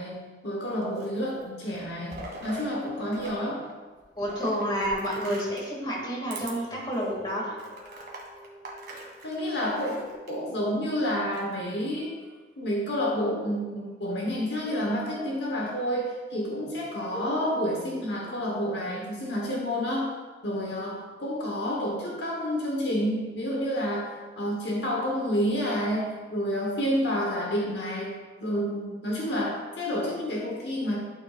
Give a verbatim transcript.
với câu lạc bộ lý luận trẻ này. Nói chung là cũng có nhiều lắm. Ủa, thường là mọi người sẽ sinh hoạt như thế nào trong các câu lạc bộ đó? Tôi nghĩ là cũng, cũng giống như là mấy mấy câu lạc bộ của mấy ngành khác như là marketing các bạn thôi, thì cũng sẽ có buổi sinh hoạt câu lạc bộ này, thì sinh hoạt chuyên môn đó, rồi uh, cũng có tổ chức các chương trình ví dụ như là uh, chuyến tàu công lý này, rồi uh, phiên tòa giả định này, rồi nói chung là sẽ tổ chức những cái cuộc thi mà